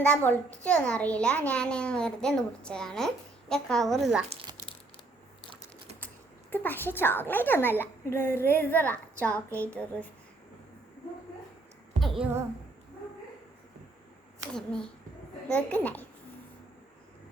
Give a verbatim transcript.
എന്താ പൊളിച്ചോന്ന് അറിയില്ല, ഞാൻ വെറുതെ ഒന്ന് പൊളിച്ചതാണ്. ഇതിൻ്റെ കവറില്ല, ഇത് പക്ഷെ ചോക്ലേറ്റ് ഒന്നുമല്ല, റിസറാ ചോക്ലേറ്റ് റിസ്. അയ്യോ ഇതൊക്കെ നൈസ്.